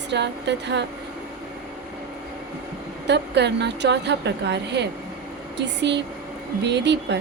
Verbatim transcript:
तीसरा तथा तप करना चौथा प्रकार है। किसी वेदी पर